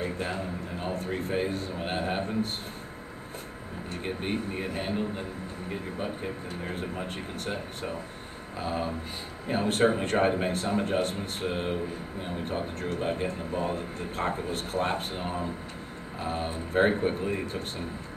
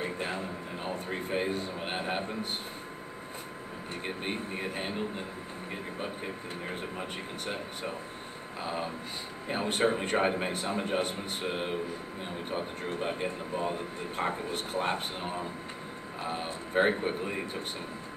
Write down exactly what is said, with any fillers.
breakdown in all three phases, and when that happens, you get beaten, you get handled, and, and you get your butt kicked, and there isn't much you can say. So, um, you know, we certainly tried to make some adjustments. Uh, you know, we talked to Drew about getting the ball. The, the pocket was collapsing on him uh, very quickly. He took some